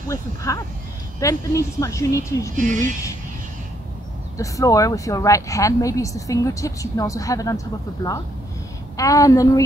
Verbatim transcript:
with the pad. Bend the knees as much as you need to. You can reach the floor with your right hand. Maybe it's the fingertips. You can also have it on top of a block. And then reach